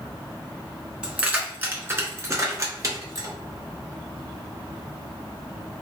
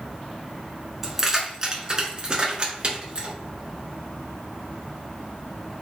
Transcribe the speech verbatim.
(no speech)